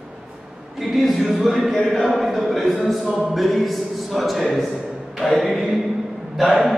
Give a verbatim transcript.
It is usually carried out in the presence of berries such as pyridine, diamine,